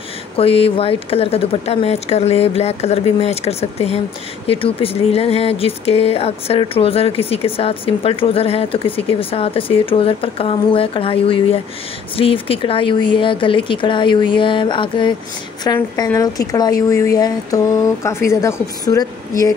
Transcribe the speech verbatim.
कोई white colour का दुपट्टा match कर ले, ब्लैक कलर भी मैच कर सकते हैं। ये टू पीस लीलन है जिसके अक्सर ट्रोज़र किसी के साथ सिंपल ट्रोज़र है तो किसी के साथ से ट्रोज़र पर काम हुआ है, कढ़ाई हुई हुई है, स्लीव की कढ़ाई हुई है, गले की कढ़ाई हुई है, आगे फ्रंट पैनल की कढ़ाई हुई हुई है। तो काफ़ी ज़्यादा खूबसूरत ये